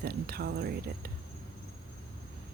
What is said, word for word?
that and tolerate it.